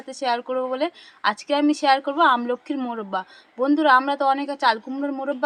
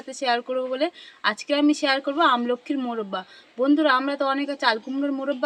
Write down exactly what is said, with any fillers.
সাথে শেয়ার করবো বলে আজকে আমি শেয়ার করব আমলক্ষীর মোরব্বা। বন্ধুরা আমরা তো অনেকে চাল কুমড়োর মোরব্বা